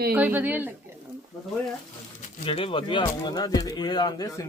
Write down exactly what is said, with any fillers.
ਕੋਈ ਵਧੀਆ ਲੱਗਿਆ ਜਿਹੜੇ ਵਧੀਆ ਆਉਂਗਾ ਨਾ ਜਿਹੜੇ ਇਹ ਆਂਦੇ